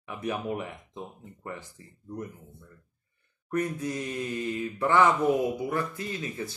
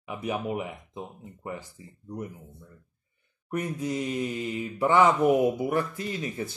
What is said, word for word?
abbiamo letto in questi due numeri. Quindi bravo Burattini che